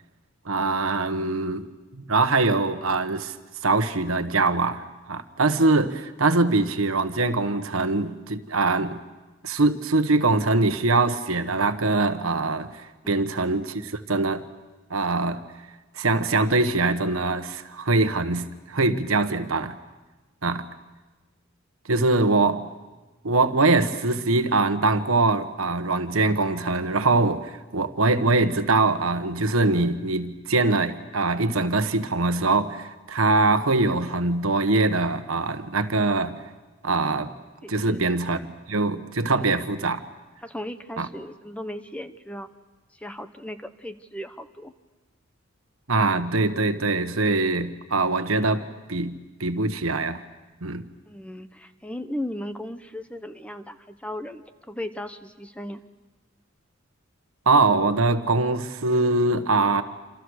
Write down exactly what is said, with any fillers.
啊、然后还有啊、少许的 Java 啊，但是但是比起软件工程，啊、数数据工程你需要写的那个呃编程，其实真的呃相相对起来真的是会很会比较简单啊。就是我我我也实习啊、当过啊、软件工程，然后我我也我也知道啊、就是你你建了啊、一整个系统的时候，它会有很多页的啊、那个啊、就是编程就就特别复杂他从一开始啊。你什么都没写，你就要写好多那个配置有好多。啊，对对对，所以啊、我觉得比比不起来啊。嗯。嗯，哎，那你们公司是怎么样的啊还招人，可不可以招实习生呀？哦，我的公司啊。